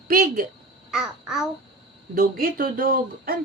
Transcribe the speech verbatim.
Pig. Ow, ow. Dog ito, dog. An